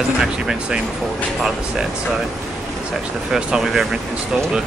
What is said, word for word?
It hasn't actually been seen before this part of the set, so it's actually the first time we've ever installed it.